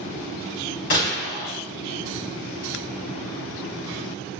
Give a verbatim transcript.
(no speech)